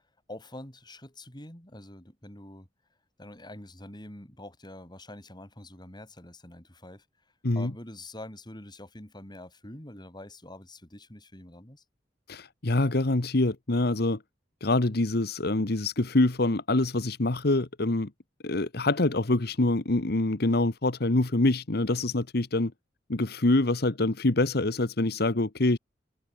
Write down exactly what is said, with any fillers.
Aufwand, Schritt zu gehen. Also, du wenn du dein eigenes Unternehmen braucht ja wahrscheinlich am Anfang sogar mehr Zeit als der Nine to Five. Aber Mhm. würdest du sagen, das würde dich auf jeden Fall mehr erfüllen, weil du da weißt, du arbeitest für dich und nicht für jemand anders? Ja, garantiert, ne? Also, grade dieses ähm, dieses Gefühl von alles, was ich mache, ähm, äh, hat halt auch wirklich nur 'n 'n genauen Vorteil nur für mich, ne? Das ist natürlich dann 'n Gefühl, was halt dann viel besser ist, als wenn ich sage: „Okay“